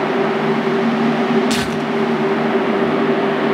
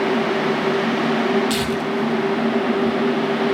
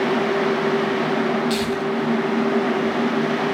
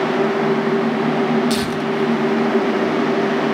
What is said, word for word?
(no speech)